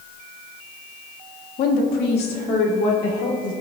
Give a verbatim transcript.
When the priest heard what the help